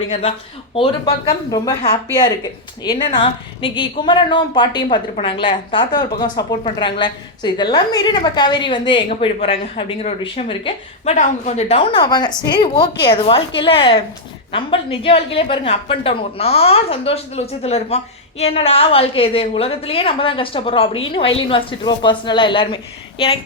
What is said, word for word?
அப்படிங்கிறதா ஒரு பக்கம் ரொம்ப ஹாப்பியாக இருக்குது. என்னென்னா இன்றைக்கி குமரனும் பாட்டியும் பார்த்துட்டு போனாங்களே, தாத்தா ஒரு பக்கம் சப்போர்ட் பண்ணுறாங்களே, ஸோ இதெல்லாம் மீறி நம்ம காவேரி வந்து எங்கே போயிட்டு போகிறாங்க அப்படிங்கிற ஒரு விஷயம் இருக்குது. பட் அவங்க கொஞ்சம் டவுன் ஆவாங்க. சரி ஓகே, அது வாழ்க்கையில் நம்ம நிஜ வாழ்க்கையிலே பாருங்கள், அப் அண்ட் டவுன். ஒரு நாள் சந்தோஷத்தில் உச்சத்தில் இருப்போம், என்னடா வாழ்க்கை இது, உலகத்துலேயே நம்ம தான் கஷ்டப்படுறோம் அப்படின்னு வயலின் வாசிச்சுட்டு இருப்போம். பர்சனலாக எல்லாருமே எனக்கு